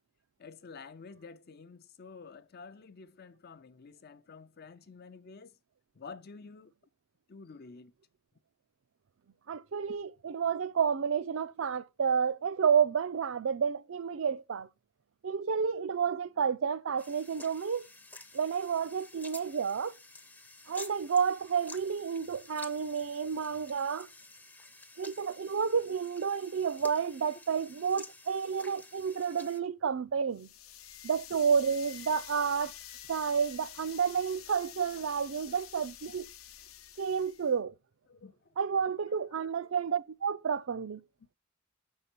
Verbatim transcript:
It's a language that seems so utterly different from English and from French in many ways. What do you do to it? Actually, it was a combination of factors, a slow burn rather than immediate spark. Initially, it was a cultural fascination to me when I was a teenager and I got heavily into anime, manga. It, it was a window into a world that felt both alien and incredibly compelling. The stories, the art, style, the underlying cultural values that suddenly came through. I wanted to understand that more profoundly.